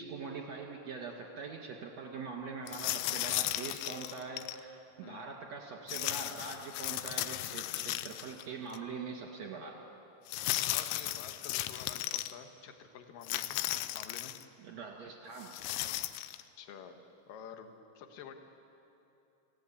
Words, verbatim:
इसको मॉडिफाई भी किया जा सकता है कि क्षेत्रफल के मामले में हमारा सबसे बड़ा देश कौन सा है, भारत का सबसे बड़ा राज्य कौन सा है जो क्षेत्रफल के मामले में सबसे बड़ा है। भारत का सबसे बड़ा राज्य कौन सा है क्षेत्रफल के मामले मामले में? राजस्थान। अच्छा, और सबसे बड़ी